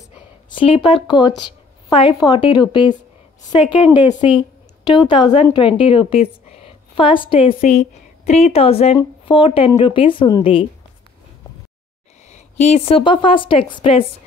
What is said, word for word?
Sleeper coach five forty rupees. Second A C two thousand twenty rupees. First A C three thousand four ten rupees ఉంది. ఈ super fast express